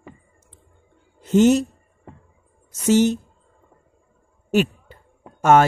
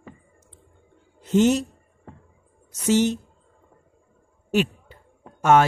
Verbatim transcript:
he, she, it are